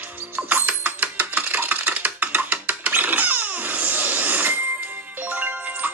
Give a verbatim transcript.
(no speech)